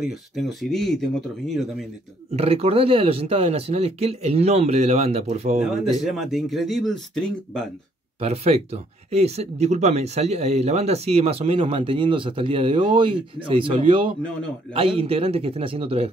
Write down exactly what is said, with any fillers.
Tengo C D y tengo otros vinilos también de esto. Recordarle a los sentados nacionales que el, el nombre de la banda, por favor. La banda de... se llama The Incredible String Band. Perfecto. Eh, discúlpame, eh, ¿la banda sigue más o menos manteniéndose hasta el día de hoy? No, ¿se disolvió? No, no. no ¿Hay banda... integrantes que estén haciendo otra vez